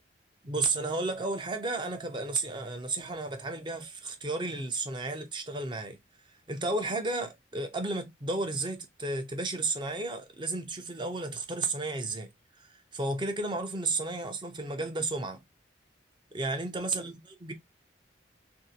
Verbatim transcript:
بص انا هقول لك اول حاجه، انا كبقى نصيحه نصيحه انا بتعامل بيها في اختياري للصناعيه اللي بتشتغل معايا. انت اول حاجه آه، قبل ما تدور ازاي تت- تباشر الصناعيه، لازم تشوف الاول هتختار الصنايعي ازاي. فهو كده كده معروف ان الصنايعي اصلا في المجال ده سمعه. يعني انت مثلا